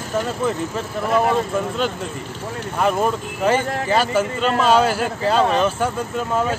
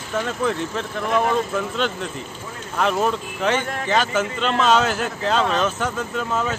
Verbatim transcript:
રસ્તાને કોઈ રિપેર કરવાવાળું તંત્ર જ નથી. આ રોડ કઈ કયા તંત્રમાં આવે છે, કયા વ્યવસ્થા તંત્રમાં આવે છે